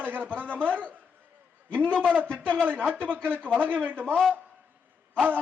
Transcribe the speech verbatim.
பிரதமர் இன்னும் பல திட்டங்களை நாட்டு மக்களுக்கு வழங்க வேண்டுமா?